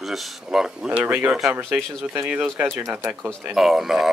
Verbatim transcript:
Was this a lot of? We, Are there regular conversations with any of those guys? Or you're not that close to any? Oh no.